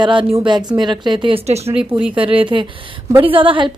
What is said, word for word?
new bags में रख रहे थे, स्टेशनरी पूरी कर रहे थे, बड़ी ज़्यादा हेल्प